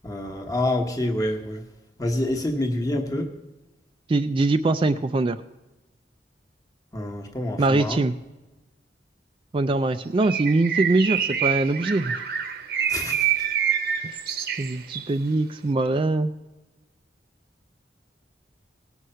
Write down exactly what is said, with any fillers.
Euh, ah, ok, ouais, ouais. Vas-y, essaie de m'aiguiller un peu. Di- Didi pense à une profondeur. Euh, je sais pas moi, un fond marin. Maritime. Profondeur maritime. Non, c'est une unité de mesure, c'est pas un objet. C'est du Titanic, sous-marin.